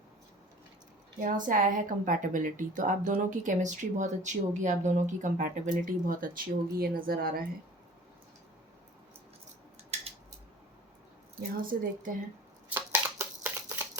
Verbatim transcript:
यहाँ से आया है कंपैटिबिलिटी, तो आप दोनों की केमिस्ट्री बहुत अच्छी होगी, आप दोनों की कंपैटिबिलिटी बहुत अच्छी होगी, ये नज़र आ रहा है। यहाँ से देखते हैं